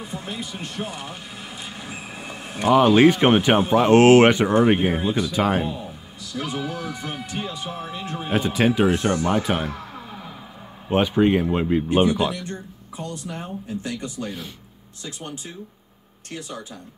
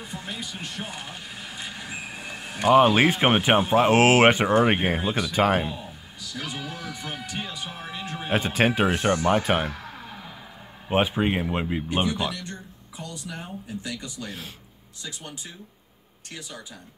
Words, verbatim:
Oh, Leafs coming to town. Oh, that's an early game. Look at the time. That's a ten thirty start my time. Well, that's pregame. Would be eleven o'clock. Call us now and thank us later. six one two T S R time.